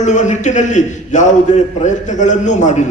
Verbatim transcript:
ನಿಟ್ಟಿನಲ್ಲಿ ಯಾವುದೇ ಪ್ರಯತ್ನಗಳನ್ನು ಮಾಡಿಲ್ಲ.